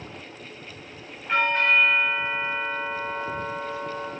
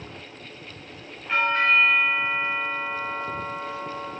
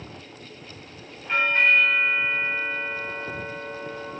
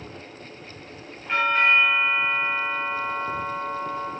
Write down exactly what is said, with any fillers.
(no speech)